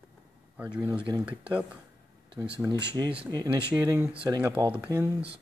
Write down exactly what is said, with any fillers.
Arduino's getting picked up, doing some initiating, setting up all the pins.